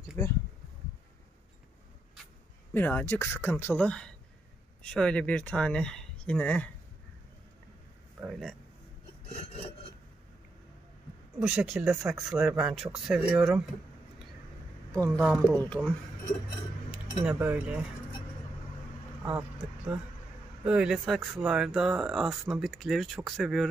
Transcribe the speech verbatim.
gibi. Birazcık sıkıntılı. Şöyle bir tane yine böyle bu şekilde saksıları ben çok seviyorum. Bundan buldum. Yine böyle altlıklı. Böyle saksılarda aslında bitkileri çok seviyorum.